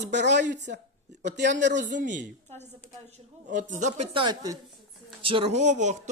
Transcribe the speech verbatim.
збираються? От я не розумію. От запитайте чергово, хто